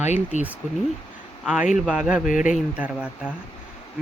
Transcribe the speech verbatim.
oil తీసుకుని oil బాగా వేడైన తర్వాత